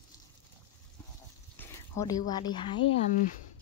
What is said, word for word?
Họ đi qua đi hái um,